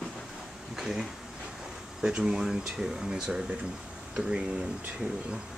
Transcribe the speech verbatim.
Okay, bedroom one and two, I mean sorry, bedroom three and two.